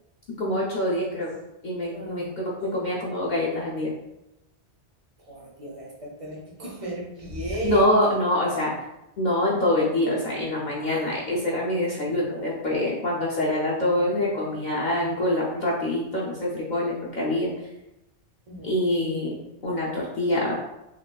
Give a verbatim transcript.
Como ocho o diez creo. Y me, me, me comía como dos galletas al día. Por Dios, es tenés que comer bien. No, no, o sea, no en todo el día, o sea, en la mañana, ese era mi desayuno. Después, cuando salía la todo, le comía algo la- rapidito, no sé, frijoles, lo que había. Ujú. Y una tortilla.